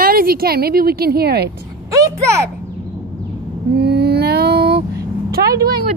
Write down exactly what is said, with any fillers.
loud as you can. Maybe we can hear it. Ethan! No. Try doing with